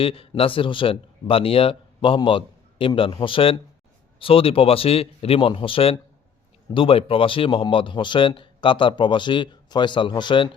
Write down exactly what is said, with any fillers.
নাসির হোসেন বানিয়া, Mohammad Imran Hossain, Saudi প্রবাসী Rimon Hossain, Dubai প্রবাসী মোহাম্মদ হোসেন, কাতার প্রবাসী ফয়সাল হোসেন,